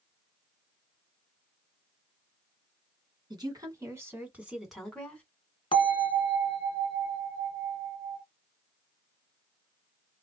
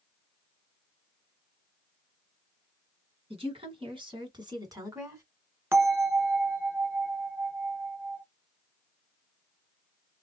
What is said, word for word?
Did you come here, sir, to see the telegraph?